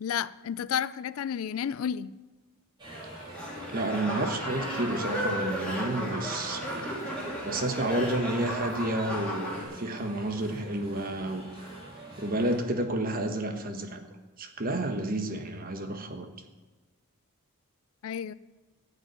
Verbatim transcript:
لا، انت تعرف حاجات عن اليونان؟ قولي. لا انا ما اعرفش حاجات كتير بصراحه عن اليونان، بس بس اسمع برضه ان هي هاديه وفيها مناظر حلوه، وبلد كده كلها ازرق فازرق، شكلها لذيذ يعني، انا عايز اروحها برضه. ايوه.